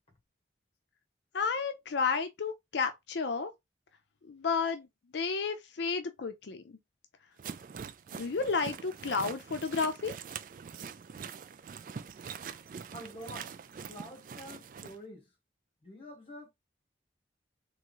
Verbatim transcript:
I try to capture, but they fade quickly. Do you like to cloud photography? A lot. Clouds tell stories. Do you observe?